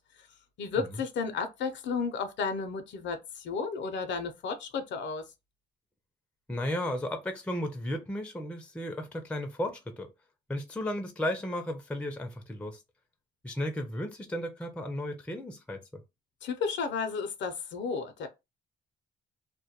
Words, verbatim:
Wie wirkt Mhm. sich denn Abwechslung auf deine Motivation oder deine Fortschritte aus? Na ja, also Abwechslung motiviert mich und ich sehe öfter kleine Fortschritte. Wenn ich zu lange das Gleiche mache, verliere ich einfach die Lust. Wie schnell gewöhnt sich denn der Körper an neue Trainingsreize? Typischerweise ist das so. Der